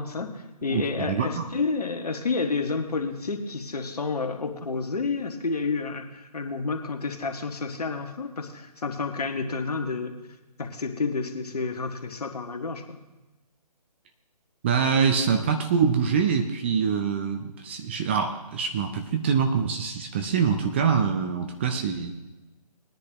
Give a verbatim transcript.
ça. Et On peut euh, est-ce débattre. que est-ce qu'il y a des hommes politiques qui se sont euh, opposés? Est-ce qu'il y a eu un, un mouvement de contestation sociale en France? Parce que ça me semble quand même étonnant de d'accepter de se laisser rentrer ça par la gorge, quoi. Bah, ça n'a pas trop bougé. Et puis, euh, c'est- je, alors, je me rappelle plus tellement comment ça s'est passé, mais en tout cas, euh, en tout cas, c'est